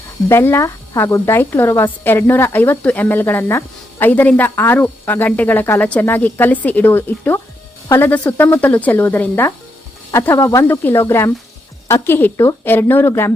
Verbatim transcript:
ಬೆಲ್ಲ ಹಾಗೂ ಡೈಕ್ಲೋರೋವಾಸ್ ಎರಡ್ನೂರ ಐವತ್ತು ಎಂ ಎಲ್ ಗಳನ್ನ ಐದರಿಂದ ಆರು ಗಂಟೆಗಳ ಕಾಲ ಚೆನ್ನಾಗಿ ಕಲಿಸಿ ಇಡು ಇಟ್ಟು ಹೊಲದ ಸುತ್ತಮುತ್ತಲು ಚೆಲ್ಲುವುದರಿಂದ, ಅಥವಾ ಒಂದು ಕಿಲೋಗ್ರಾಂ ಅಕ್ಕಿ ಹಿಟ್ಟು ಎರಡ್ನೂರು ಗ್ರಾಂ